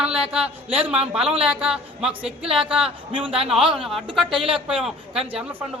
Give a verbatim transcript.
లేక లేదు మా బలం లేక మాకు శక్తి లేక మేము దాన్ని అడ్డుకట్ట వేయలేకపోయాం. కానీ జనరల్ ఫండ్